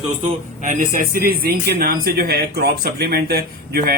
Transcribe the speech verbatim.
दोस्तों necessary zinc के नाम से जो है क्रॉप सप्लीमेंट जो है